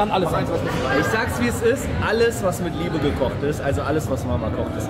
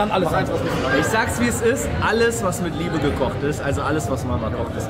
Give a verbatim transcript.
Alles, alles, was ich sag's wie es ist, alles was mit Liebe gekocht ist, also alles was Mama kocht ist